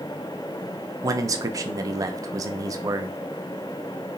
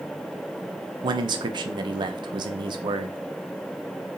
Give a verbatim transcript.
One inscription that he left was in these words: